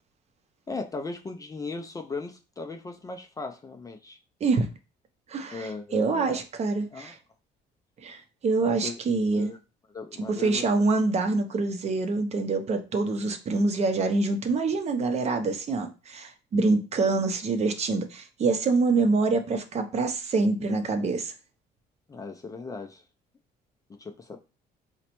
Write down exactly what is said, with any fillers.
É, talvez com dinheiro sobrando, talvez fosse mais fácil, realmente. Eu É, acho, cara. ah, Eu mas, acho que ia. mas, Tipo, mas fechar eu, um andar no cruzeiro, entendeu? Pra todos os primos viajarem junto. Imagina a galerada assim, ó, brincando, se divertindo. Ia ser uma memória pra ficar pra sempre na cabeça. ah, isso é verdade. Não tinha pensado.